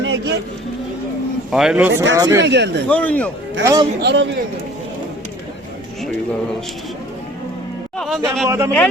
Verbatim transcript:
Hayırlı olsun abi. Geldi. Sorun yok. Arabaya geldi. Saygılar arkadaşlar. Ben bu adamı